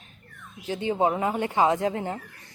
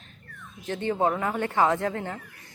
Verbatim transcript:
যদিও বড় না হলে খাওয়া যাবে না।